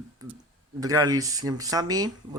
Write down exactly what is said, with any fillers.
wygrali z Niemcami, bo